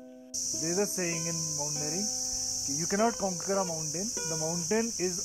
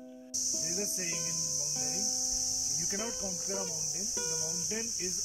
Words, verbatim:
There is a saying in mountaineering, you cannot conquer a mountain. The mountain is